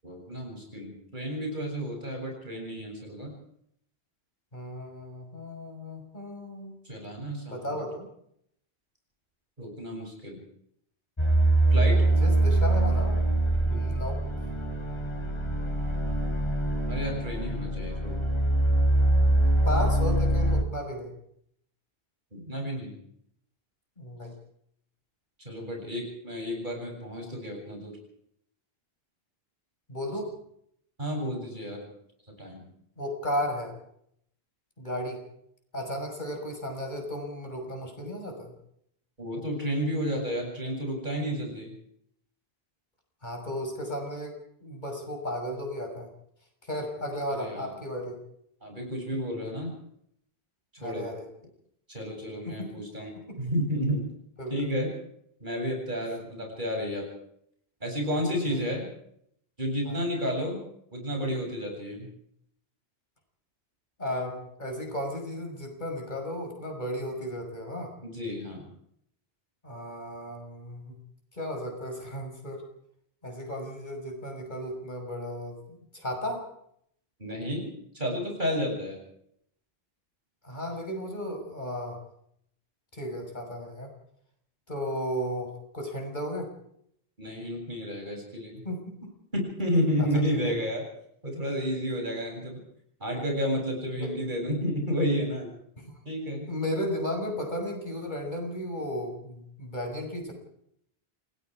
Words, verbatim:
तो इतना मुश्किल। ट्रेन भी तो ऐसे होता है, बट ट्रेन नहीं आंसर होगा। हम्म, चलाना आसान बताओ बट बताओ। रोकना मुश्किल। फ्लाइट। जिस दिशा में हो ना। नो। अरे यार ट्रेन ही होना चाहिए जो। पास हो लेकिन उतना भी नहीं। उतना भी नहीं। नहीं। चलो बट एक मैं एक बार में पहुंच तो गया उतना दूर। बोलूं? हाँ बोल दीजिए यार, थोड़ा टाइम। वो कार है। गाड़ी। अचानक से अगर कोई सामने आ जाए तुम रोकना मुश्किल नहीं हो जाता? वो तो ट्रेन भी हो जाता है यार, ट्रेन तो रुकता ही नहीं जल्दी। हाँ तो उसके सामने बस वो पागल लोग ही आता है। खैर अगले बार अरे आ- यार, आपकी बारी। आप भी कुछ भी बोल रहे हो ना। छोड़ो। अरे अरे। चलो चलो मैं पूछता हूँ। ठीक बिल्कुल। है। मैं भी अब तैयार, मतलब तैयार है आप। ऐसी कौन सी चीज है जो जितना हाँ। निकालो उतना बड़ी होती जाती है? आ, ऐसी कौन सी चीजें जितना निकालो उतना बड़ी होती जाती है ना? जी हाँ। आम, क्या हो सकता है इसका आंसर? ऐसी कौन सी चीजें जितना निकालो उतना बड़ा हो? छाता। नहीं, छाता तो फैल जाता है। हाँ लेकिन वो जो आ, ठीक है छाता नहीं है। तो कुछ हिंट दोगे? नहीं, हिंट नहीं रहेगा इसके लिए। अच्छा नहीं ठीक है। रहेगा यार। वो थोड़ा सा इजी हो जाएगा जब। आर्ट का क्या मतलब जब हिंदी दे दूं। वही है ना। ठीक है। मेरे दिमाग में पता नहीं क्यों रैंडमली वो बैनियन ट्री